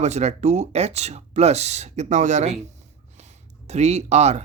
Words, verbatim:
बच रहा है टू एच प्लस कितना हो जा रहा है थ्री आर